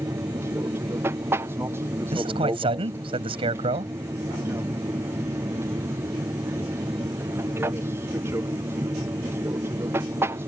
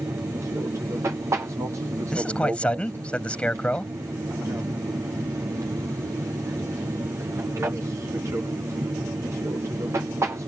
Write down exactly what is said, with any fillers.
This is quite sudden, said the Scarecrow.